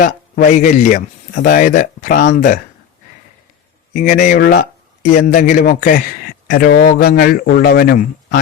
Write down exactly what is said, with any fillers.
വൈകല്യം, അതായത് ഭ്രാന്ത്, ഇങ്ങനെയുള്ള എന്തെങ്കിലുമൊക്കെ രോഗങ്ങൾ ഉള്ളവനും